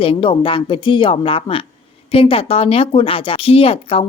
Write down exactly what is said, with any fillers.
เสียงโด่งดังเป็นที่ยอมรับอ่ะเพียงแต่ตอนนี้คุณอาจจะเครียดกัง